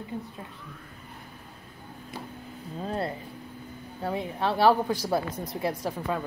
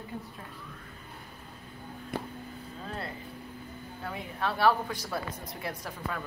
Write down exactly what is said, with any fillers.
Construction. Alright. Now we, I'll, I'll go push the button since we got stuff in front of us.